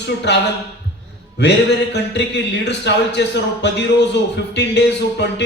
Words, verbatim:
To travel. వేరే వేరే కంట్రీకి లీడర్స్ ట్రావెల్ చేస్తారు, పది రోజు, ఫిఫ్టీన్ డేస్, ట్వంటీ